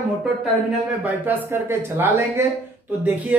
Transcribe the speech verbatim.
motor terminal में bypass करके चला लेंगे तो देखिए